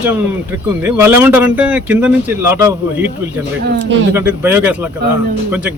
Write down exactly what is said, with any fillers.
కొంచెం ట్రిక్ ఉంది. వాళ్ళు ఏమంటారంటే కింద నుంచి lot of heat will generate, ఎందుకంటే ఇది బయోగ్యాస్ లాగా కదా, కొంచెం